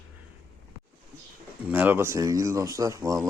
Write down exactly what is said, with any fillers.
Merhaba sevgili dostlar. Vallahi